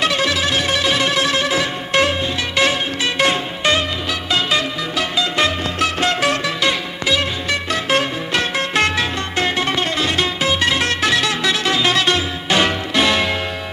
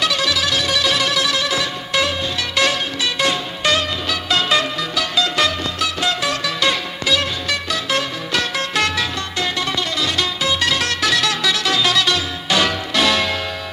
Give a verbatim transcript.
(no speech)